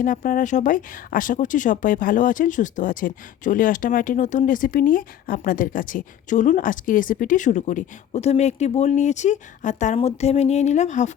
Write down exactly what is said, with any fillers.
আপনারা সবাই, আশা করছি সবাই ভালো আছেন, সুস্থ আছেন। চলে আসলাম একটি নতুন রেসিপি নিয়ে আপনাদের কাছে। চলুন আজকে রেসিপিটি শুরু করি। প্রথমে একটি বোল নিয়েছি আর তার মধ্যে আমি নিয়ে নিলাম হাফ